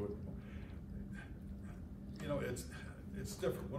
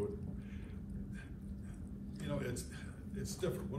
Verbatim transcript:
You know, it's it's different.